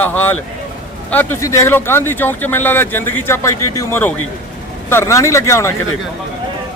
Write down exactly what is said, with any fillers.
ਹਾਲ ਆ ਤੁਸੀਂ ਦੇਖ ਲਓ ਗਾਂਧੀ ਚੌਂਕ 'ਚ ਮੈਨੂੰ ਲੱਗਦਾ ਜ਼ਿੰਦਗੀ 'ਚ ਆਪਾਂ ਏਡੀ ਏਡੀ ਉਮਰ ਹੋ ਗਈ, ਧਰਨਾ ਨਹੀਂ ਲੱਗਿਆ ਹੋਣਾ ਕਿਤੇ।